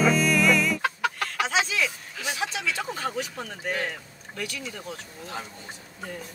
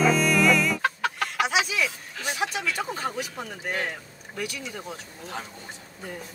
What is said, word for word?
아 사실 이번 사 점이 조금 가고 싶었는데 네. 매진이 돼가지고 다음에 꼭 오세요. 네.